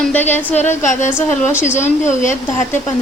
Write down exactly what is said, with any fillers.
मंद गॅसवर गाजराचा हलवा शिजवून घेऊयात. दहा ते पंधरा